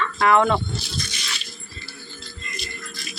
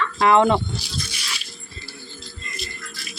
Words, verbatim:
అవును.